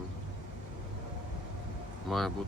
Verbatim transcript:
Має бути